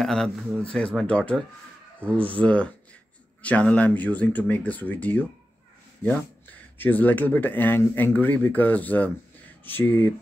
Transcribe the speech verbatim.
Another says my daughter, whose uh, channel I'm using to make this video. Yeah, she's a little bit ang angry because uh, she